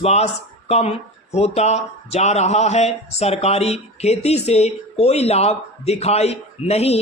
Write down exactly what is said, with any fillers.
विश्वास कम होता जा रहा है। सरकारी खेती से कोई लाभ दिखाई नहीं